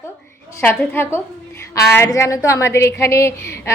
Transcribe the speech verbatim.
সাথে থাকো। আর জানো তো আমাদের এখানে